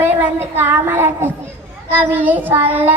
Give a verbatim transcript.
வந்து காமராஜர் கவிதை சொல்ல